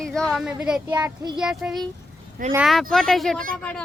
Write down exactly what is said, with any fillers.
જો અમે બધા તૈયાર થઈ ગયા છે અને આ ફોટોશૂટ